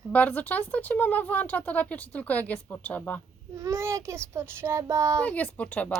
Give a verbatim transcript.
Bardzo często Ci mama włącza terapię, czy tylko jak jest potrzeba? No jak jest potrzeba. Jak jest potrzeba.